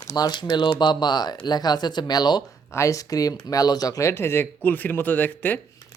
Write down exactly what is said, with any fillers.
Marshmallow বা লেখা আছে হচ্ছে মেলো আইসক্রিম মেলো চকলেট, এই যে কুলফির মতো দেখতে।